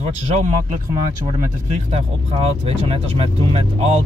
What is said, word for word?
Het wordt zo makkelijk gemaakt. Ze worden met het vliegtuig opgehaald. Weet je wel, net als met toen met al